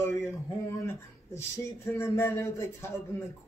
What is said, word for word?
your horn, the sheep in the meadow, the cub and the